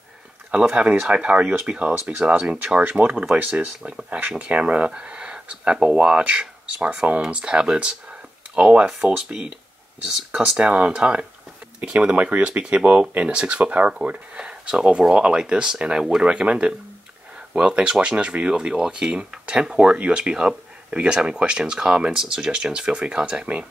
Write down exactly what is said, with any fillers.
I love having these high-power U S B hubs because it allows me to charge multiple devices like my Action camera, Apple Watch, smartphones, tablets, all at full speed. It just cuts down on time. It came with a micro U S B cable and a six foot power cord. So overall, I like this and I would recommend it. Well, thanks for watching this review of the Allkey ten port U S B hub. If you guys have any questions, comments, and suggestions, feel free to contact me.